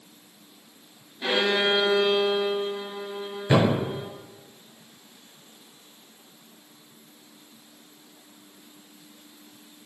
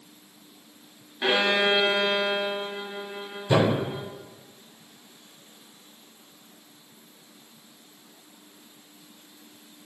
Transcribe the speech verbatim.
(no speech)